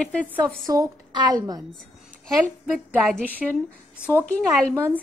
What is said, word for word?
Benefits of soaked almonds. Help with digestion. Soaking almonds